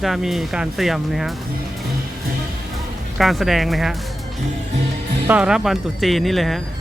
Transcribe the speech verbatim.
จะมีการเตรียมนะฮะการแสดงนะฮะต้อนรับวันตรุษจีนนี่เลยฮะ